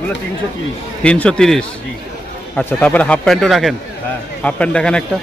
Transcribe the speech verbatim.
তিনশো তিরিশ তিনশো তিরিশ আচ্ছা, তারপরে হাফ প্যান্টও রাখেন? হ্যাঁ, হাফ প্যান্ট দেখেন একটা।